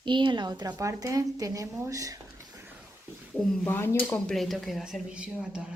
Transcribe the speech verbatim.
Y en la otra parte tenemos un baño completo que da servicio a toda la